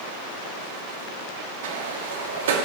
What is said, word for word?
(no speech)